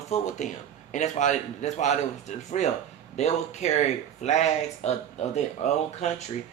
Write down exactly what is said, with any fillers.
foot with them, and that's why that's why it was, it was real. They will carry flags of, of their own country